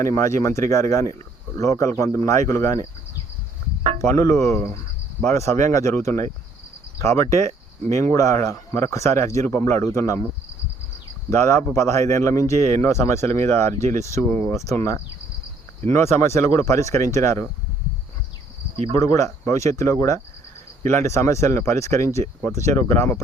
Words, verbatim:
కానీ మాజీ మంత్రి గారు కానీ లోకల్ కొంత నాయకులు కానీ పనులు బాగా సవ్యంగా జరుగుతున్నాయి కాబట్టే మేము కూడా మరొకసారి అర్జీ రూపంలో అడుగుతున్నాము. దాదాపు పదహైదేళ్ల నుంచి ఎన్నో సమస్యల మీద అర్జీలు ఇస్తూ వస్తున్నా, ఎన్నో సమస్యలు కూడా పరిష్కరించినారు. ఇప్పుడు కూడా భవిష్యత్తులో కూడా ఇలాంటి సమస్యలను పరిష్కరించి కొత్త చెరువు గ్రామ